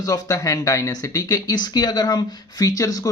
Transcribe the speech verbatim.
of the Hahn dynasty के इसके अगर हम फीचर्स को